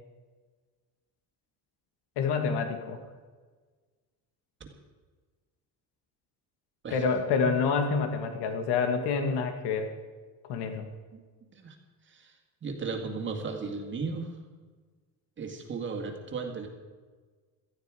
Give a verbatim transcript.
Es matemático. Pero, pero no hace matemáticas, o sea, no tienen nada que ver con eso. Yo te la pongo más fácil. El mío es jugador actual del